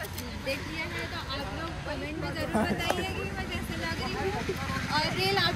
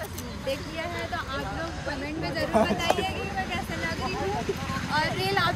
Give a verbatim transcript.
देख लिया है तो आप लोग कमेंट में ज़रूर बताइए कि मैं कैसा लग रही हूँ। और रील आप